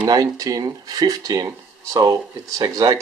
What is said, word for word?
nineteen fifteen, so it's exactly